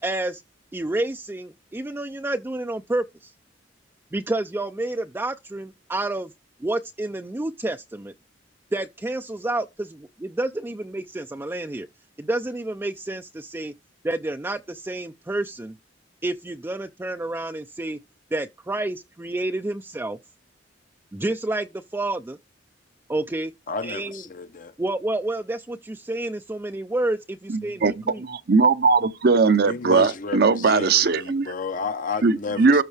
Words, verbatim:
as erasing, even though you're not doing it on purpose, because y'all made a doctrine out of what's in the New Testament that cancels out, because it doesn't even make sense. I'm going to land here. It doesn't even make sense to say that they're not the same person if you're going to turn around and say that Christ created himself just like the Father. Okay. I never and, said that. Well, well, well, that's what you're saying in so many words. If you say it, nobody saying that, bro. Nobody said it, bro. I, I never. You're